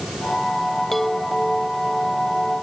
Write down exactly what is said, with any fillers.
(no speech)